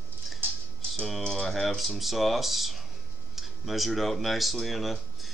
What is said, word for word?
So I have some sauce measured out nicely in a